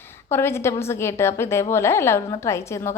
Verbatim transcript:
കുറേ വെജിറ്റബിൾസ് ഒക്കെ ഇട്ട്. അപ്പോൾ ഇതേപോലെ എല്ലാവരും ഒന്ന് ട്രൈ ചെയ്ത് നോക്കാം.